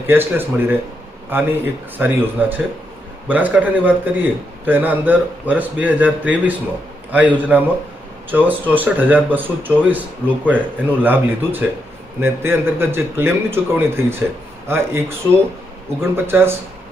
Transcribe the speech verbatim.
Cashless મળી રહે આની એક સારી યોજના છે. બનાસકાંઠાની વાત કરીએ તો એના અંદર વર્ષ બે હજાર ત્રેવીસમાં આ યોજનામાં ચોસ ચોસઠ હજાર બસો ચોવીસ લોકોએ એનો લાભ લીધું છે અને તે અંતર્ગત જે ક્લેમની ચૂકવણી થઈ છે આ એકસો ઓગણપચાસ